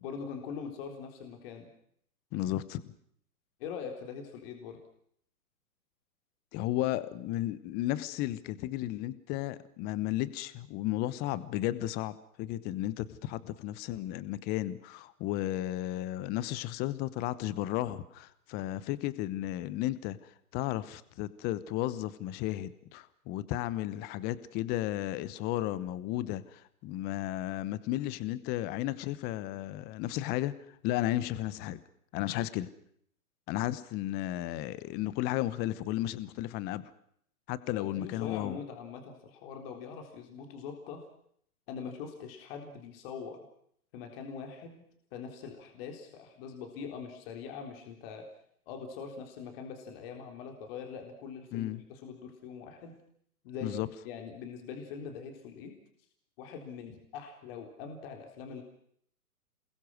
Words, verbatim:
برضه كان كله متصور في نفس المكان. بالظبط. ايه رأيك في ذا هيتفول ايت برضه؟ هو من نفس الكاتيجوري اللي انت ما ملتش، والموضوع صعب بجد، صعب فكرة ان انت تتحط في نفس المكان ونفس الشخصيات انت ما طلعتش براها. ففكرة ان ان انت تعرف ت- ت- توظف مشاهد وتعمل حاجات كده، إثارة موجودة، ما ما تملش ان انت عينك شايفة نفس الحاجة. لا، انا عيني مش شايفة نفس الحاجة، انا مش حاسس كده. انا حاسس ان ان كل حاجه مختلفه، كل مشهد مختلف عن قبله، حتى لو هو في المكان هو صايع هو. مود عامة في الحوار ده وبيعرف يظبطه ظابطة. انا ما شفتش حد بيصور في مكان واحد في نفس الاحداث، في احداث بطيئة مش سريعة، مش انت اه بتصور في نفس المكان بس الايام عمالة تتغير، لا ده كل الفيلم امم. احداثه بتدور في يوم واحد. زيه بالظبط. يعني بالنسبة لي فيلم ذا هيتفول ايت واحد من احلى وامتع الافلام